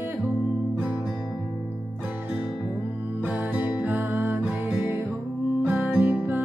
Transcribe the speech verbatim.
(no speech)